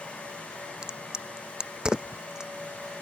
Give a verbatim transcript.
(no speech)